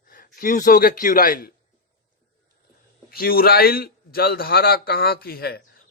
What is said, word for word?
क्यूस हो गया Kuril. Kuril जलधारा कहाँ की है?